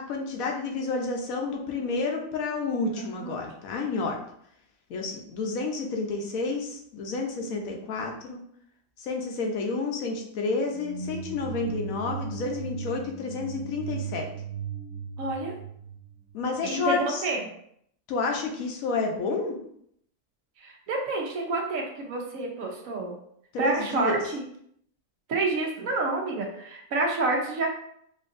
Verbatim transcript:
quantidade de visualização do primeiro para o último agora, tá? Em ordem. Deu assim, duzentos e trinta e seis, duzentos e sessenta e quatro, cento e sessenta e um, cento e treze, cento e noventa e nove, duzentos e vinte e oito e trezentos e trinta e sete. Olha. Mas é shorts. Você. Tu acha que isso é bom? Depende, tem quanto tempo que você postou? Três pra dias. Short? Três dias? Não, amiga. Pra shorts já